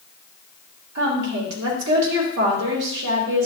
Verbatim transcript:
Come, Kate, let's go to your father's shabby